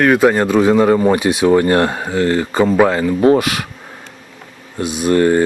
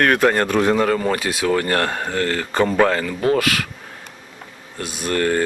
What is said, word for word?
Вітання, друзі, на ремонті сьогодні комбайн Bosch з